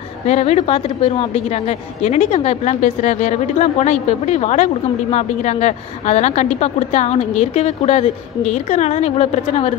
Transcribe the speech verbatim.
வேறு வீடு பார்த்துட்டு போயிடுவோம் அப்படிங்கிறாங்க. என்னடி கங்கா இப்பெல்லாம் பேசுகிற, வேறு வீட்டுக்கெலாம் போனால் இப்போ எப்படி வாடகை கொடுக்க முடியுமா அப்படிங்கிறாங்க. அதெல்லாம் கண்டிப்பாக கொடுத்தே ஆகணும், இங்கே இருக்கவே கூடாது, இங்கே இருக்கிறனால தானே இவ்வளோ பிரச்சனை வருது